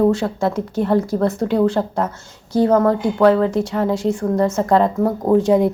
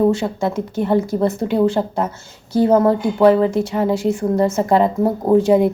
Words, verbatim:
ठेवू शकता तितकी हलकी वस्तू ठेवू शकता किंवा मग टिपॉयवरती छान अशी सुंदर सकारात्मक ऊर्जा देते